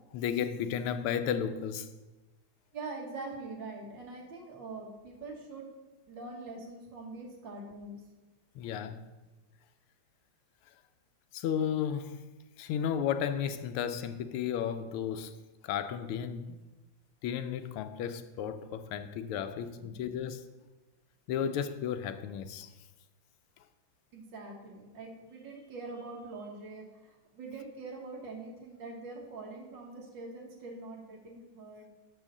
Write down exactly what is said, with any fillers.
They get beaten up by the locals. Yeah, exactly right. And I think uh, people should learn lessons from these cartoons. Yeah. So, you know what I miss? The sympathy of those cartoon didn't, didn't need complex plot or fancy graphics. They just they were just pure happiness. Exactly. Like we didn't care about logic. We didn't care about anything that they're falling from the stairs and still not getting hurt.